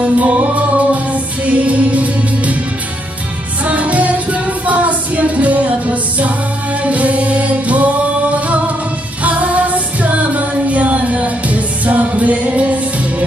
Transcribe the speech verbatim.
Amor así, sale triunfa siempre a pesar de todo, hasta mañana te sabré.